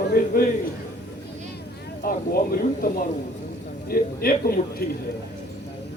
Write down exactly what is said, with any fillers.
ભાઈ આ ગોમર્યું તમારું એક મુઠ્ઠી છે.